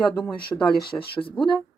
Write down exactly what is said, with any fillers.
Я думаю, що далі ще щось буде.